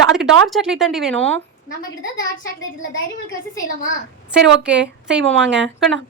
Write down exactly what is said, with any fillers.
அதுக்கு dark chocolate தாண்டி வேணும். நம்ம கிட்ட தான் டார்க் சாக்லேட் இல்ல, டைரி மில்க் வச்சு செய்யலாமா? சரி ஓகே செய்வோம் வாங்க. கண்ணா